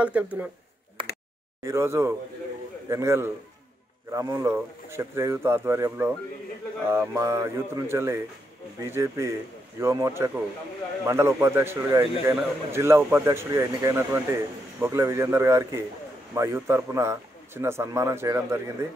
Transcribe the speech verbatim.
తెలుపుతున్నాను. ఈరోజు ఎన్గల్ గ్రామంలో క్షత్రియ యూత్ ఆధ్వర్యంలో మా యూత్ నుంచి వెళ్ళి బీజేపీ యువ మోర్చాకు మండల ఉపాధ్యక్షుడిగా ఎన్నికైన జిల్లా ఉపాధ్యక్షుడిగా ఎన్నికైనటువంటి బొకుల విజేందర్ గారికి మా యూత్ తరఫున చిన్న సన్మానం చేయడం జరిగింది.